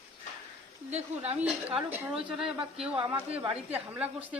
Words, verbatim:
দেখুন, আমি কারো প্ররোচনায় বা কেউ আমাকে বাড়িতে হামলা করছে